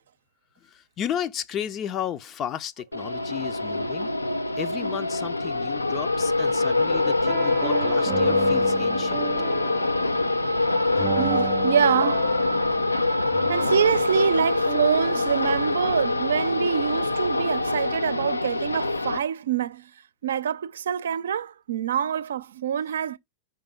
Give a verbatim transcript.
You know, it's crazy how fast technology is moving. Every month something new drops, and suddenly the thing you bought last year feels ancient. Yeah, and seriously, like phones, remember when we used to be excited about getting a five me- megapixel camera? Now, if a phone has